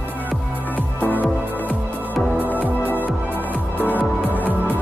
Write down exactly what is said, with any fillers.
(no speech)